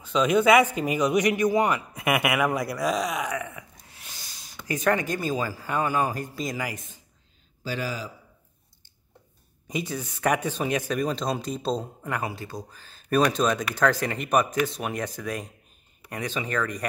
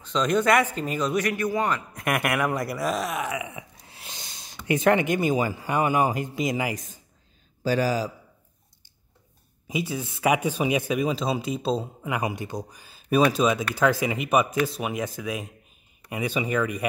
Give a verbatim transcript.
So he was asking me, he goes, which one do you want? And I'm like, ah. He's trying to give me one. I don't know. He's being nice. But uh, he just got this one yesterday. We went to Home Depot. Not Home Depot. We went to uh, the Guitar Center. He bought this one yesterday. And this one he already had.